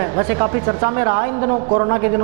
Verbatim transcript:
वैसे काफ़ी चर्चा में रहा इन दिनों, कोरोना के दिनों